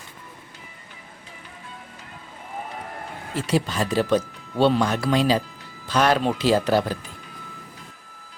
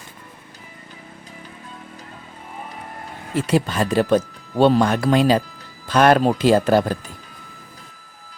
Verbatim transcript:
इथे भाद्रपद व माघ महिन्यात फार मोठी यात्रा भरते.